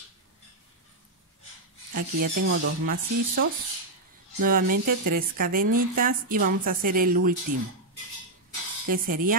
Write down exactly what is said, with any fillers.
Aquí ya tengo dos macizos. Nuevamente tres cadenitas y vamos a hacer el último, que sería